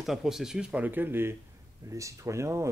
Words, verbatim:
C'est un processus par lequel les, les citoyens